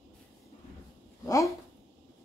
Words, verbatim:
Eh?